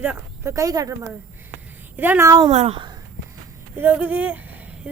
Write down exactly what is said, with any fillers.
இதான் இந்த கை காட்டுற மரம் இதான் நாவ மரம் இது இருக்குது